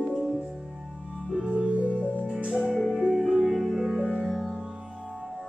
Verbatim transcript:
(no speech)